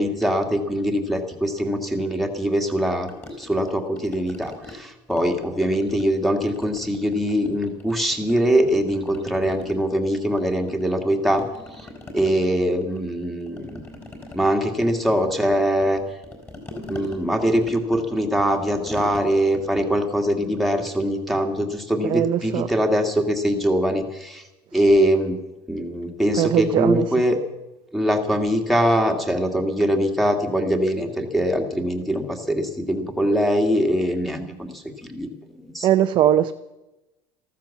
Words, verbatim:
e quindi rifletti queste emozioni negative sulla, sulla tua quotidianità. Poi ovviamente io ti do anche il consiglio di uscire e di incontrare anche nuove amiche, magari anche della tua età, e, mm, ma anche che ne so, cioè mm, avere più opportunità, viaggiare, fare qualcosa di diverso ogni tanto, giusto Eh, vivi- lo so, vivitela adesso che sei giovane. E mm, hai penso che ragione, sì. comunque la tua amica, cioè la tua migliore amica ti voglia bene, perché altrimenti non passeresti tempo con lei e neanche con i suoi figli, Eh, penso. lo so, lo so.